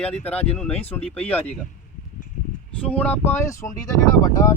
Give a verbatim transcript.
ਦੀ ਤਰ੍ਹਾਂ ਜਿਹਨੂੰ ਨਹੀਂ ਸੁੰਡੀ ਪਈ ਆ ਜਾਏਗਾ। ਸੋ ਹੁਣ ਆਪਾਂ ਇਹ ਸੁੰਡੀ ਦਾ ਜਿਹੜਾ ਵੱਡਾ